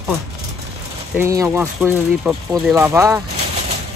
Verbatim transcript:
Tem algumas coisas ali para poder lavar.